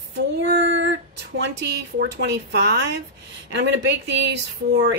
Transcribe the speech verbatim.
four twenty, four twenty-five, and I'm going to bake these for